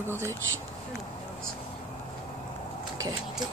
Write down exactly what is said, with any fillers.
Ditch. Okay.